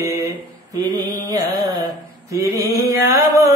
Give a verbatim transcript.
பிரிய பிரியாவோ